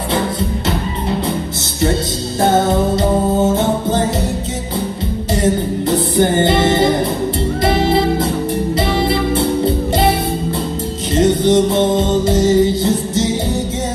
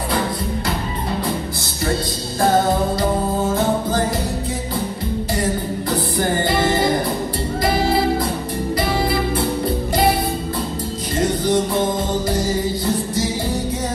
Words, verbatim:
stretched out on a blanket in the sand. Kids of all ages